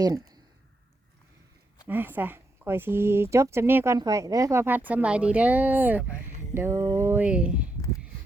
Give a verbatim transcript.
เป็นนะซะคอยชีจบจำเนียก่อนคอยเด้อพ่อพัดสบายดีเด้อโดย